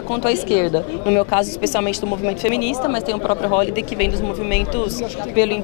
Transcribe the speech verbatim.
Quanto à esquerda, no meu caso especialmente do movimento feminista, mas tem o próprio Holliday que vem dos movimentos pelo